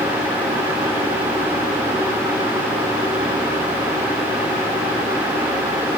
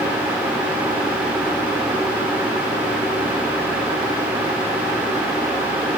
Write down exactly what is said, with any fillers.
(no speech)